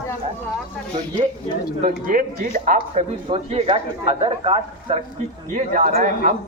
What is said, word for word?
तो ये तो ये चीज आप कभी सोचिएगा कि अदर कास्ट तरक्की किए जा रहे हैं, हम